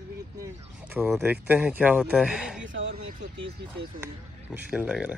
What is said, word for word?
तो देखते हैं क्या होता है। बीस ओवर में एक सौ तीस भी चेस होगी, मुश्किल लग रहा है।